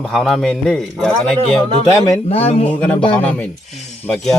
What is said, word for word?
ভাওনা মেইন দেই ইয়াৰ কাৰণে দুটাই মেইন মোৰ কাৰণে ভাওনা মেইন বাকী